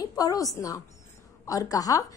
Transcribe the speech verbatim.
परोसना और कहा